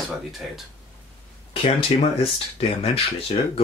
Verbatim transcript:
Sexualität. Kernthema ist der menschliche